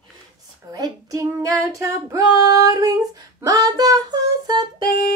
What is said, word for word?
Spreading out her broad wings, Mother holds her baby.